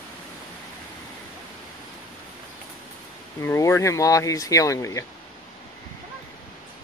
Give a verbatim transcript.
And reward him while he's healing with you.